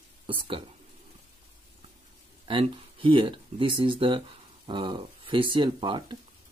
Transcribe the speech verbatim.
skull. And here this is the uh, facial part,